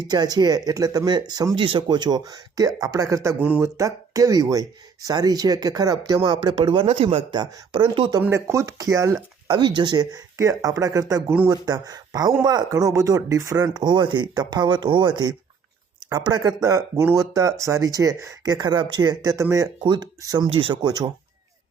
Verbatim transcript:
ઈચ્છા છે એટલે તમે સમજી શકો છો કે આપણા કરતાં ગુણવત્તા કેવી હોય, સારી છે કે ખરાબ, તેમાં આપણે પડવા નથી માગતા, પરંતુ તમને ખુદ ખ્યાલ આવી જશે કે આપણા કરતાં ગુણવત્તા ભાવમાં ઘણો બધો ડિફરન્ટ હોવાથી, તફાવત હોવાથી આપણા કરતાં ગુણવત્તા સારી છે કે ખરાબ છે તે તમે ખુદ સમજી શકો છો।